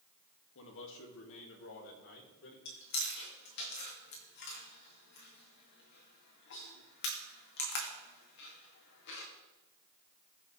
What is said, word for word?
One of us should remain abroad at night. Ready?